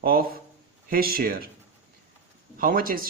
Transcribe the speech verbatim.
of his share. How much is